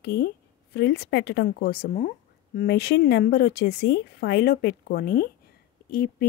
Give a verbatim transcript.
కి ఫ్రిల్స్ పెట్టడం కోసము మెషిన్ నెంబర్ వచ్చేసి ఫైవ్ లో పెట్టుకొని ఈ